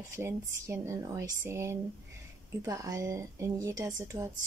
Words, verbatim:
Pflänzchen in euch säen, überall, in jeder Situation.